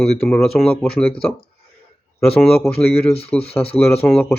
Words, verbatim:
যদি তোমরা রচনামূলক প্রশ্ন দেখতে চাও রচনামূলক প্রশ্ন লিখে সার্চ করলে রচনামূলক